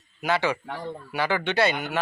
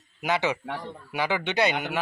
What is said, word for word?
নাটোর নাটোর দুটাই